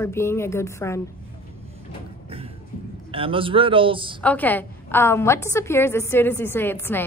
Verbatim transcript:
For being a good friend. Emma's riddles. Okay, um, what disappears as soon as you say its name?